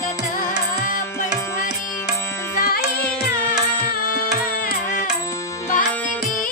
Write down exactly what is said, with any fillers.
(no speech)